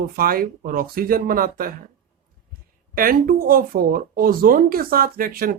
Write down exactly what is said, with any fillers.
Five और oxygen बनाता है। N two O four ozone के साथ रिएक्शन